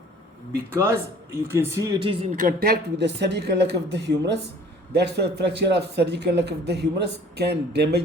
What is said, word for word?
Because you can see it is in contact with the surgical neck of the humerus. That's why fracture of surgical neck of the humerus can damage